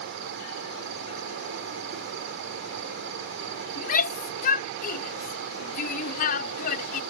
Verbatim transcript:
Mister Venus, do you have good